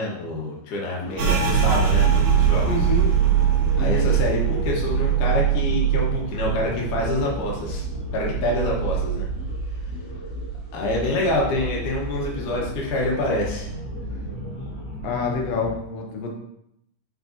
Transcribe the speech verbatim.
o Two and a Half Men, gostava, né, dos jogos. Uhum. Aí essa série Book é sobre um cara que, que é o Book, né, o cara que faz as apostas, o cara que pega as apostas, né. Aí é bem legal, tem, tem alguns episódios que o Charlie aparece. Ah, legal.